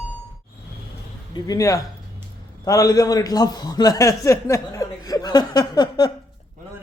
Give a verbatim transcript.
ડીપીનિયા તારા લીધે મને એટલા ફોન આવ્યા છે ને